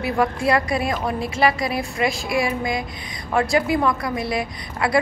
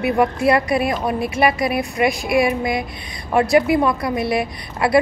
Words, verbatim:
भी वक्त दिया करें और निकला करें फ्रेश एयर में, और जब भी मौका मिले अगर